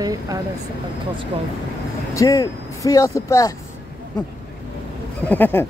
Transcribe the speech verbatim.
Alice and Cotswold. Cheer, free out the Beth.